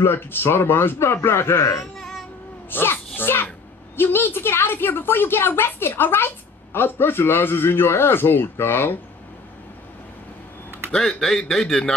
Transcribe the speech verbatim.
like it's sodomized my black eye. Chef, Chef! You need to get out of here before you get arrested, alright? I specializes in your asshole, Carl. They, they, they did not.